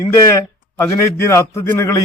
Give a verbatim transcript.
ಹಿಂದೆ ಹದಿನೈದು ದಿನ ಹತ್ತು ದಿನಗಳ